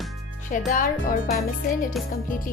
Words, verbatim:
cheddar or parmesan, it is completely